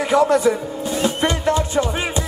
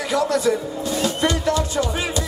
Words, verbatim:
Come is it? Field action.